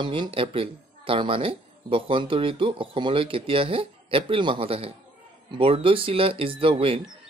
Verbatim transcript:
in April. তাৰ মানে বসন্ত ঋতু অসমলৈ কেতিয়া আহে? এপ্ৰিল মাহত আহে। Bordoisila is the wind